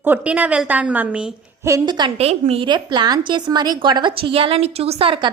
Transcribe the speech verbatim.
కొట్టినా వెళ్తాను మమ్మీ, ఎందుకంటే మీరే ప్లాన్ చేసి మరీ గొడవ చెయ్యాలని చూశారు కదా.